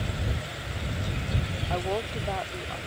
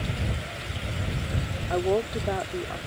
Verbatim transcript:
I walked about the